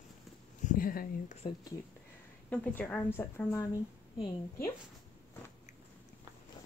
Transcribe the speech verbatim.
You look so cute. You want to put your arms up for mommy? Thank you.